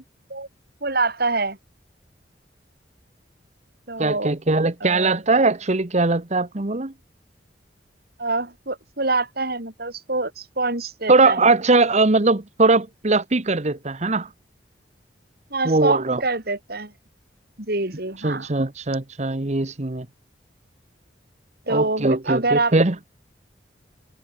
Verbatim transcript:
वो लाता है। क्या क्या तो क्या ल- क्या अ, लगता है, एक्चुअली क्या लगता है आपने बोला? अ, फु, फुलाता है मतलब उसको स्पॉन्ज थोड़ा देता है। अच्छा, अ, मतलब थोड़ा प्लफी कर देता है ना, हाँ वो बोल सॉफ्ट रहा हूँ। कर देता है। जी जी अच्छा हाँ। अच्छा अच्छा अच्छा, ये सीन है। तो ओके ओके अगर ओके, आप फिर?